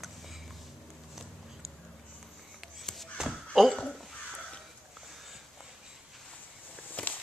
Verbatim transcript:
Oh.